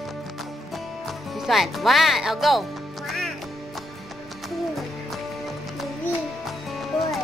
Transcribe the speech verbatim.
This one. One. I'll go.